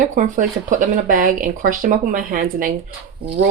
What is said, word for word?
cornflakes and put them in a bag and crush them up with my hands and then roll